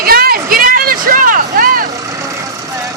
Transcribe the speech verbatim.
Hey guys, get out of the truck!